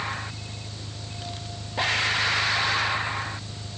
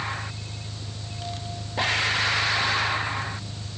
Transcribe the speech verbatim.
(no speech)